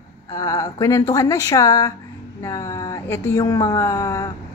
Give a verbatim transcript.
uh, kwenentuhan na siya na ito yung mga